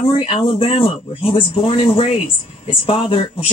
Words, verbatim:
Montgomery, Alabama, where he was born and raised. His father,